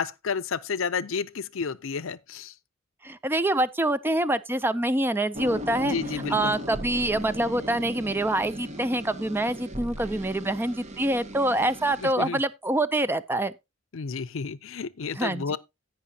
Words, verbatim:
खासकर सबसे ज़्यादा जीत किसकी होती है? देखिए, बच्चे होते हैं, बच्चे सब में ही एनर्जी होता है। जी, जी, अ, बिल्कुल। कभी मतलब होता है ना कि मेरे भाई जीतते हैं, कभी मैं जीती हूँ, कभी मेरी बहन जीतती है, तो ऐसा तो मतलब होते ही रहता है। जी, ये तो हाँ जी। बहुत